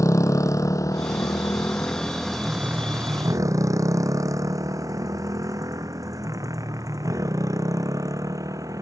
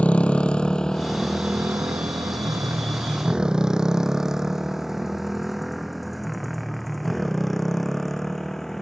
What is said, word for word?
(no speech)